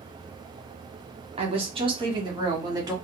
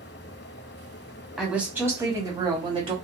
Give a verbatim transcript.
I was just leaving the room when the door